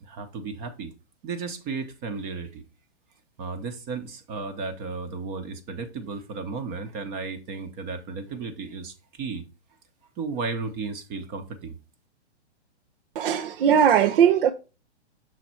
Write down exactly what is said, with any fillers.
have to be happy. They just create familiarity. Uh, this sense uh, that uh, the world is predictable for a moment, and I think that predictability is key to why routines feel comforting. Yeah, I think